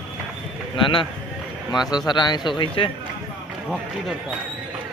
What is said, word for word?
ନା ନା ମାସ ସାରା ଆଇଁଷ ଖାଇଛେ ଭକ୍ତି ଦରକାର।